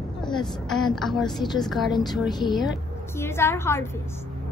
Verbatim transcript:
Let's end our citrus garden tour here. Here's our harvest.